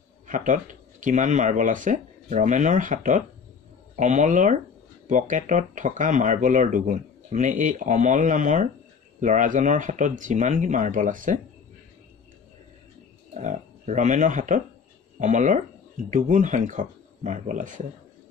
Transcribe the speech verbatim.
হাতত কিমান মাৰ্বল আছে ৰমেনৰ হাতত অমলৰ পকেটত থকা মাৰ্বলৰ দুগুণ মানে এই অমল নামৰ লৰাজনৰ হাতত যিমান মাৰ্বল আছে ৰমেনৰ হাতত অমলৰ দুগুণ সংখ্যক মাৰ্বল আছে